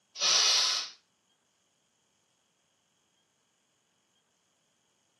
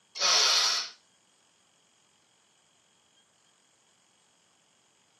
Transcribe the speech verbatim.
(no speech)